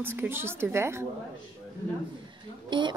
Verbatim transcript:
que le schiste vert. Et